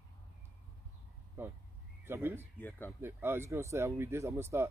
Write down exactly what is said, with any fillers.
Oh, should I read this? Yeah, come. Yeah, I was gonna say I will read this. I'm gonna start